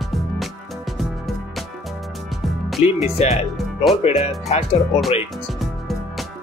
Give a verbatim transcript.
Klim Missile, Torpeded Hactor Ulrich.